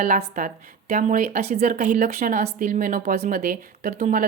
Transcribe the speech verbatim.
लाजतात. त्यामुळे अशी जर काही लक्षणं असतील मेनोपॉजमध्ये तर तुम्हाला